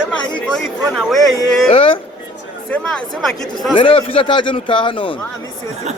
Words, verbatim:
Sema hivyo hivyo na wewe. Eh? Sema sema kitu sasa. Nene wewe fiza taje nutaha none. Ah mimi siwezi.